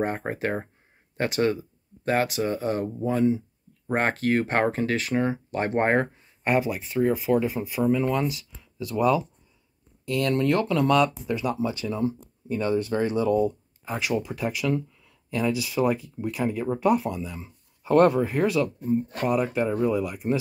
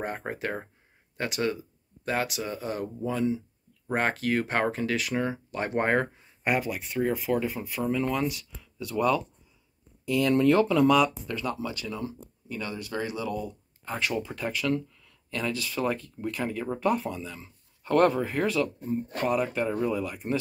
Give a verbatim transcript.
rack right there. That's a that's a, a one rack U power conditioner live wire. I have like three or four different Furman ones as well. And when you open them up, there's not much in them. You know, there's very little actual protection. And I just feel like we kind of get ripped off on them. However, here's a product that I really like. And this